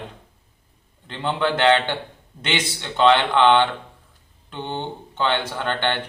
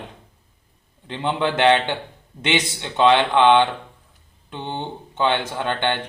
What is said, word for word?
Remember that this coil are two coils are attached